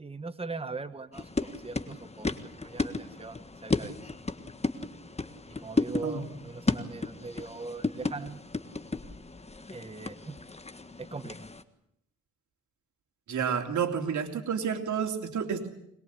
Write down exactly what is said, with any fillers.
y no suelen haber buenos conciertos o postres de retención cerca de ti. Como vivo en una zona medio, medio lejana, eh, es complicado. Ya, no, pues mira, estos conciertos, esto es,